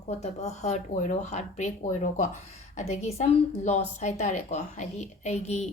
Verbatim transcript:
khotaba hurt oiro heartbreak oiro ko adagi some loss hai tare ko hadi aigi